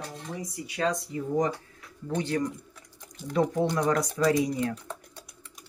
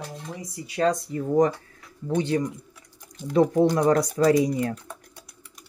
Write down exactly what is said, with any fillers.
Мы сейчас его будем до полного растворения